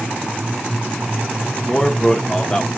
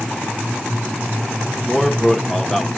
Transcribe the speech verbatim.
More protocol about